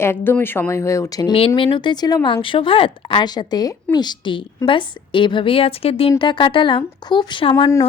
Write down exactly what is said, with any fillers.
একদমই সময় হয়ে ওঠেনি। মেন মেনুতে ছিল মাংস ভাত আর সাথে মিষ্টি। বাস এভাবেই আজকের দিনটা কাটালাম খুব সামান্য